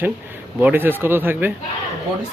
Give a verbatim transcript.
Body size কত থাকবে? Body